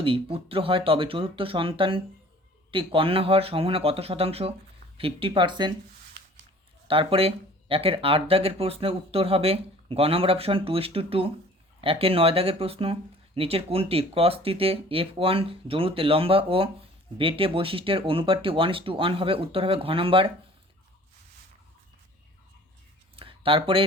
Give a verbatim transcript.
যদি পুত্র হয় তবে চতুর্থ সন্তানটি কন্যা হওয়ার সম্ভাবনা কত শতাংশ? Fifty percent. তারপরে একের আট দাগের প্রশ্নের উত্তর হবে গ নম্বর option two is to two. একের নয় দাগের প্রশ্ন, নিচের কোনটি ক্রসটিতে এফ ওয়ান জনুতে লম্বা ও বেটে বৈশিষ্ট্যের অনুপাতটি ওয়ান ইস টু ওয়ান হবে? উত্তর হবে ঘ নম্বর। তারপরে